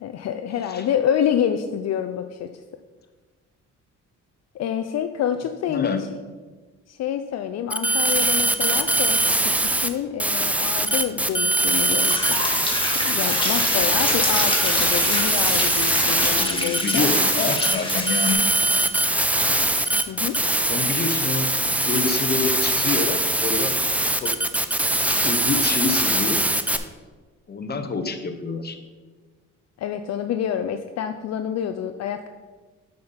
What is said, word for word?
Herhalde öyle gelişti diyorum bakış açısı. Ee, şey kauçukla ilgili evet. şey söyleyeyim. Antalya'da mesela kauçukçunun e, ağaca dönüştüğünü görmüştüm. Yani masaya bir ağaç oldu. Böyle bir ağaca dönüştüğünü. Biliyorum ağaçlardan yani. Hı hı. Sen biliyorsun bölgesinde de çıkıyor. Orada çok büyük şeyi siliyor. Ondan kauçuk yapıyorlar. Evet onu biliyorum. Eskiden kullanılıyordu. Ayak